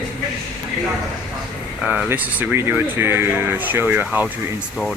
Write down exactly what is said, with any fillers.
Uh, this is the video to show you how to install